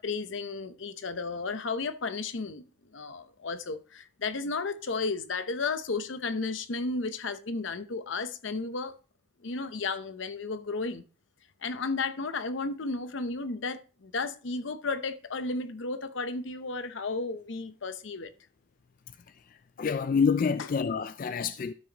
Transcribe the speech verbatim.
praising each other, or how we are punishing uh, also. That is not a choice, that is a social conditioning which has been done to us when we were, you know, young, when we were growing. And on that note, I want to know from you that does ego protect or limit growth according to you, or how we perceive it? Yeah, when we look at uh, that aspect,